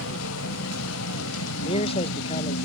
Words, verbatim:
Mears has become a